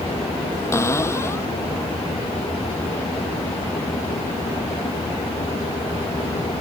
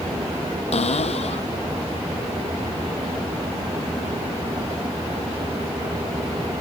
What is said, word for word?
(no speech)